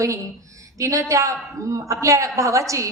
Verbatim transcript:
तिनं त्या आपल्या भावाची